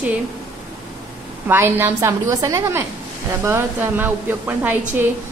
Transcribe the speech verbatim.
છે વાઇન નામ સાંભળ્યું હશે ને તમે, બરાબર. તો એમાં ઉપયોગ પણ થાય છે.